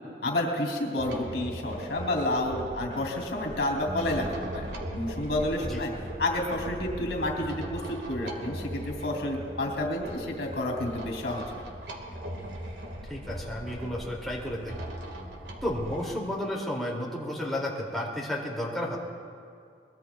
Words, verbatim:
আবার গ্রীষ্মে বরবটি, শসা বা লাউ আর বর্ষার সময় ডাল বা কলাই লাগাতে পারেন। মৌসুম বদলের সময় আগের ফসলটি তুলে মাটি যদি প্রস্তুত করে রাখেন, সেক্ষেত্রে ফসল পাল্টাবে যে সেটা করা কিন্তু বেশ সহজ। ঠিক আছে, আমি এগুলো আসলে ট্রাই করে দেখব। তো মৌসুম বদলের সময় নতুন ফসল লাগাতে বাড়তি সার কি দরকার হয়?